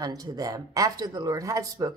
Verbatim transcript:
unto them after the Lord had spoken